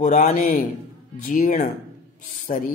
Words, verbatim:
पुराने जीर्ण शरीर